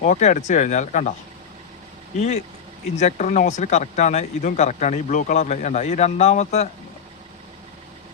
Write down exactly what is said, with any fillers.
Okay അടിച്ചു കഴിഞ്ഞാൽ കണ്ടോ ഈ ഇഞ്ചക്ടർ നോസിൽ കറക്റ്റാണ്, ഇതും കറക്റ്റാണ്. ഈ ബ്ലൂ കളറിൽ കണ്ട ഈ രണ്ടാമത്തെ